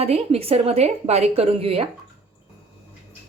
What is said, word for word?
आधी मिक्सरमध्ये बारीक करून घेऊया.